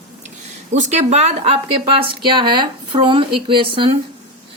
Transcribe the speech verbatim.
उसके बाद आपके पास क्या है, फ्रॉम इक्वेशन